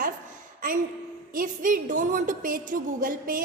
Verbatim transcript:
have. And if we don't want to pay through Google Pay